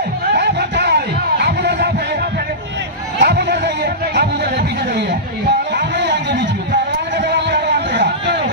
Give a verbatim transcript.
आप उधर आप उधर जाइए, आप उधर पीछे जाइए, आप नहीं आएंगे बीच में।